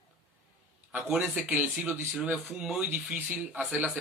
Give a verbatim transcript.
Acuérdense que en el siglo diecinueve fue muy difícil hacer la